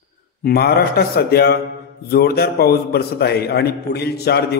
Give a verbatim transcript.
महाराष्ट्रात सध्या जोरदार पाऊस बरसत आहे आणि पुढील चार दिवस